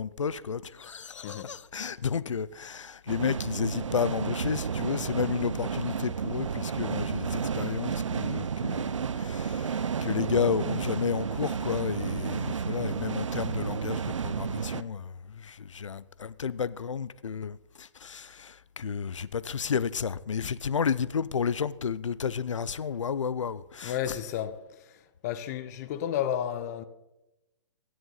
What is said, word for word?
de poche, quoi. Mmh. Donc euh, les mecs, ils n'hésitent pas à m'embaucher, si tu veux, c'est même une opportunité pour eux, puisque euh, j'ai des expériences que, que les gars n'auront jamais en cours, quoi. Et, voilà, et même en termes de langage de programmation, euh, j'ai un, un tel background que, que j'ai pas de souci avec ça. Mais effectivement, les diplômes pour les gens de, de ta génération, waouh, waouh, waouh. Ouais, c'est ça. Bah, je suis, je suis content d'avoir un